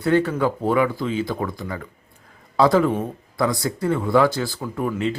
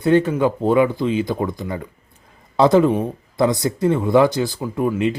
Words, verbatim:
వ్యతిరేకంగా పోరాడుతూ ఈత కొడుతున్నాడు. అతడు తన శక్తిని వృధా చేసుకుంటూ నీటి